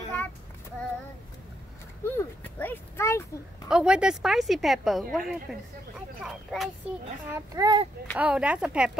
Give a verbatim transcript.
Hmm, where's spicy? Oh, where's the spicy pepper? What happened? I got spicy pepper. Oh, that's a pepper.